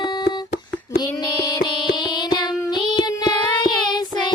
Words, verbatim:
నిన్నే